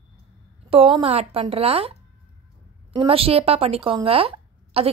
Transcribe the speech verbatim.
இப்போ ஓம் ஆட் பண்ணுறலாம். இந்த மாதிரி ஷேப்பாக பண்ணிக்கோங்க.